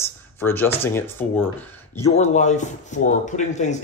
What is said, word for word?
for adjusting it for your life, for putting things